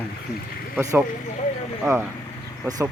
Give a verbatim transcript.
ประสบเออประสบ